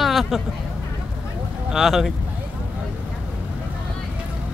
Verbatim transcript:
À.